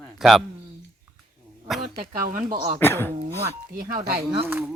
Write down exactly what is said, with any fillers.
ครับโอ้แต่เก่ามันบ่ออกตรงงวดที่เฮาได้เนาะ